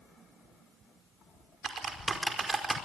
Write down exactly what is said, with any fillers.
(no speech)